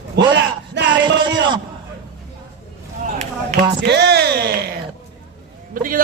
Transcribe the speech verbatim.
Bola na Ibanino. Basket.